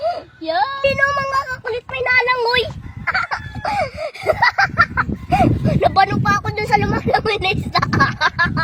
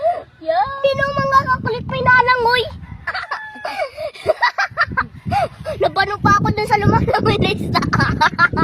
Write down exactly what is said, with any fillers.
Yan. Sino mga kakulit may nalangoy? Nabanong pa ako dun sa lumalangoy na isda.